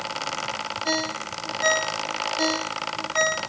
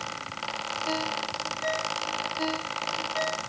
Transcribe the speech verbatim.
(no speech)